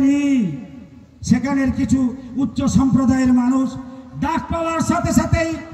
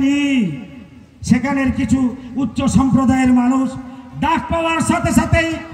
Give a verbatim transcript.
সেখানের কিছু উচ্চ সম্প্রদায়ের মানুষ ডাক পাওয়ার সাথে সাথেই